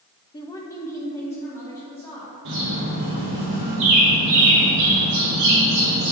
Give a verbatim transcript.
We want Indian things from others' bazaar.